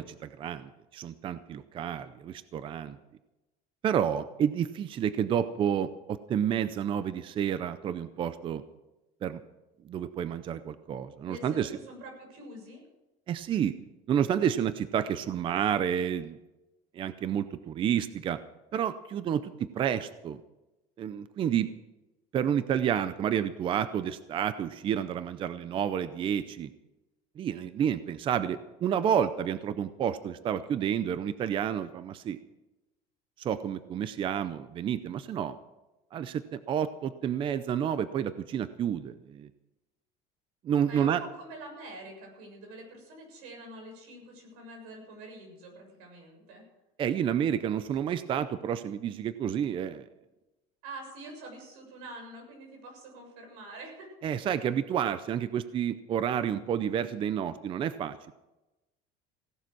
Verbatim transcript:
città grande, ci son tanti locali, ristoranti, però è difficile che dopo otto e mezza, nove di sera trovi un posto per dove puoi mangiare qualcosa, Nel nonostante senso, si son proprio chiusi? eh sì, nonostante sia una città che è sul mare, è anche molto turistica, però chiudono tutti presto. Ehm, quindi per un italiano che magari è abituato d'estate a uscire, andare a mangiare alle nove, alle dieci, lì è lì è impensabile. Una volta abbiam trovato un posto che stava chiudendo, era un italiano, fa: "Ma sì, so come come siamo, venite", ma se no alle sette otto, otto e mezza, nove poi la cucina chiude. Ehm, non Ma è non ha un po' come l'America quindi, dove le persone cenano alle cinque, cinque e mezza del pomeriggio praticamente. Eh, io in America non sono mai stato, però se mi dici che è così, eh Ah sì, io c'ho vissuto un anno, quindi ti posso confermare. eh, sai che abituarsi anche a questi orari un po' diversi dai nostri non è facile.